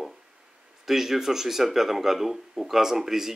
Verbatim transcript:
В тысяча девятьсот шестьдесят пятом году указом президента